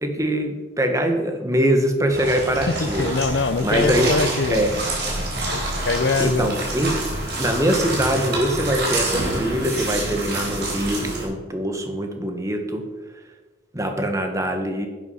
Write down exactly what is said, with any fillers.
Tem que pegar meses para chegar em Paraty. Não, não, não. Mas aí, é, então, e, na minha cidade você vai ter essa trilha que vai terminar no rio, que tem um poço muito bonito, dá para nadar ali.